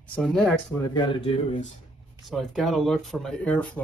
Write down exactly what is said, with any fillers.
So next what I've got to do is, so I've got to look for my airflow